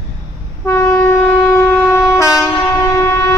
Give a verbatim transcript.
(no speech)